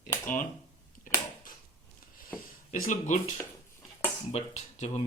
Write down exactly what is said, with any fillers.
on, off. This look good, but जब हम